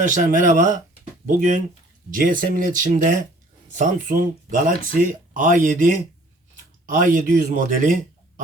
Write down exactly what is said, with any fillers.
Arkadaşlar merhaba. Bugün G S M iletişimde Samsung Galaxy A yedi A yedi yüz modeli